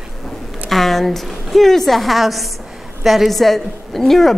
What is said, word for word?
And here's a house that is a, near a